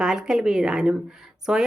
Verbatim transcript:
കാൽക്കൽ വീഴാനും സ്വയം